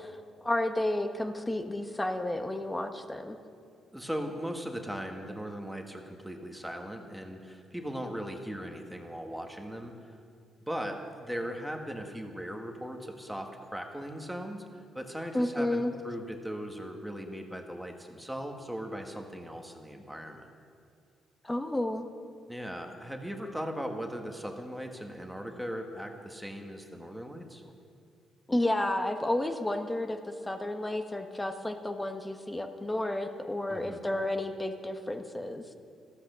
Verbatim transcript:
Are they completely silent when you watch them? So, most of the time, the northern lights are completely silent and people don't really hear anything while watching them. But there have been a few rare reports of soft crackling sounds, but scientists haven't Mm-hmm. proved if those are really made by the lights themselves or by something else in the environment. Oh. Yeah, have you ever thought about whether the southern lights in Antarctica act the same as the northern lights? Yeah, I've always wondered if the southern lights are just like the ones you see up north or if there are any big differences.